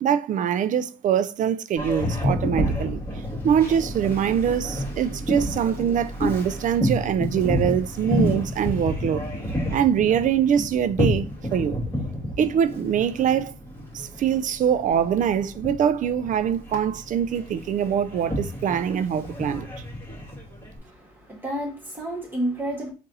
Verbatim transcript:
that manages personal schedules automatically. Not just reminders, it's just something that understands your energy levels, moods, and workload and rearranges your day for you. It would make life feel so organized without you having constantly thinking about what is planning and how to plan it. That sounds incredible